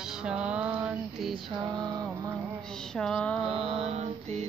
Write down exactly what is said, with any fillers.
शांति शामा शांति